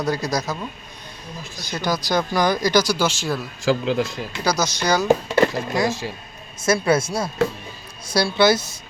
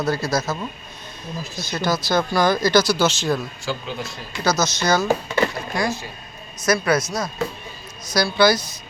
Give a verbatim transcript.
আপনাদেরকে দেখাবো সেটা হচ্ছে আপনার এটা হচ্ছে দশ রিয়াল, সবগুলো দশ রিয়াল, এটা দশ রিয়াল, হ্যাঁ সেম প্রাইস না, সেম প্রাইস